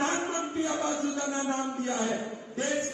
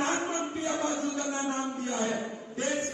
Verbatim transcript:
प्रधानमंत्री आवास योजना नाम दिया है। देश